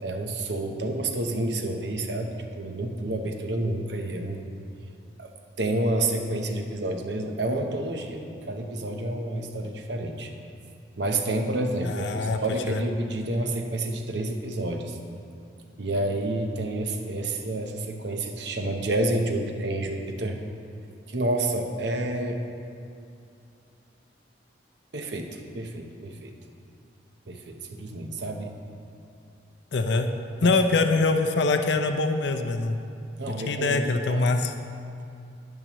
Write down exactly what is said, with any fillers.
É um soul tão gostosinho de se ouvir, sabe? Tipo, não pula abertura nunca. E eu tem uma sequência de episódios mesmo. É uma antologia. Cada episódio é uma história diferente. Mas tem, por exemplo, a Ah, história pode que é crer. dividida em uma sequência de três episódios. E aí tem esse, esse- essa sequência que se chama Jazz and Jupiter, em Júpiter. Que, nossa, é perfeito, perfeito, perfeito. Perfeito, simplesmente, sabe? Aham. Não, é pior que eu já ouvi falar que era bom mesmo, né? Não, Não, tinha ideia que era tão recomendo. massa.